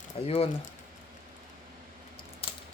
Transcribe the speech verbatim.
Ayun.